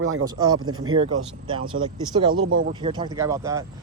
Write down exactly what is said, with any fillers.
line goes up, and then from here it goes down. So like they still got a little more work here. Talk to the guy about that.